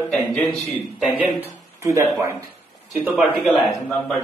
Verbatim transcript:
tangential tangent to that point. चित्त particle आहे समजा